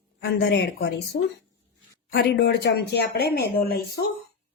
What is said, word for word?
અંદર એડ કરીશું. ફરી દોઢ ચમચી આપણે મેદો લઈશું.